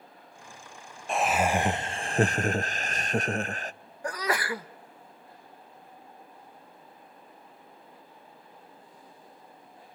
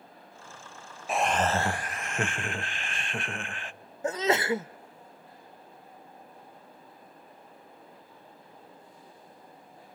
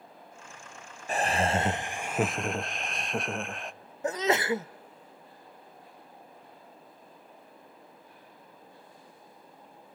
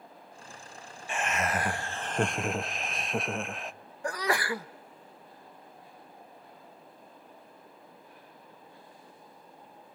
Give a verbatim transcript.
(no speech)